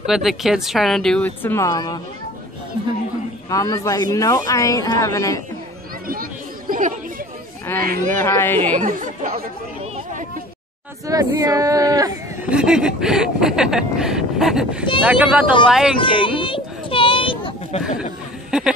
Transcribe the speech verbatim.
What the kid's trying to do with the mama. Mama's like, no, I ain't having it. And they're hiding. Talk about the Lion King.